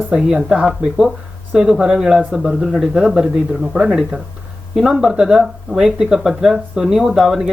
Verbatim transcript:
ಸಹಿ ಅಂತ ಹಾಕಬೇಕು. ಸೊ ಇದು ಹೊರ ವಿಳಾಸ ಬರೆದ್ರು ನಡೀತದೆ, ಬರೆದೇ ಇದ್ರೂ ಕೂಡ ನಡೀತದೆ. ಇನ್ನೊಂದು ಬರ್ತದೆ ವೈಯಕ್ತಿಕ ಪತ್ರ. ಸೊ ನೀವು ದಾವಣಗೆರೆ